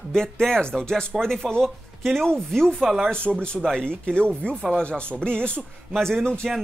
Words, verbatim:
Bethesda. O Jez Corden falou que ele ouviu falar sobre isso daí, que ele ouviu falar já sobre isso, mas ele não tinha